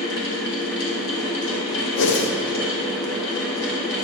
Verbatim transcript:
(no speech)